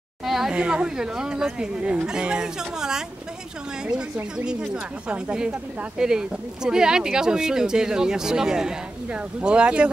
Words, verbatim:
哎呀，即马每个拢落去。啊，你要翕相无来？要翕相诶，相相机摕出来。翕相在，迄个，这个按这个灰度，水啊，无啊，这。